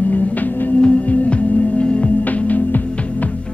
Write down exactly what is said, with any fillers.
(no speech)